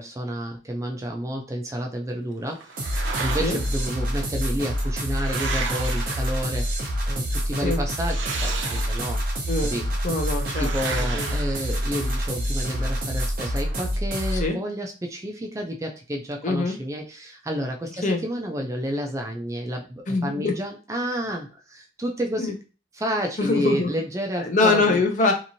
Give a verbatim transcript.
Persona che mangia molta insalata e verdura, e invece Sì. dovevo mettermi lì a cucinare coi vapori, il calore e tutti i vari Mh. passaggi, cioè no, Mh. così. No, no, Tipo, certo, capisco. ehm, io dicevo prima di andare a fare la spesa: "Hai qualche Sì. voglia specifica di piatti che già conosci Mh-mh. miei?" "Allora, questa Sì. settimana voglio le lasagne, la b parmigiana" "Ah! Tutte così facili, leggere al No, no, corpo. infa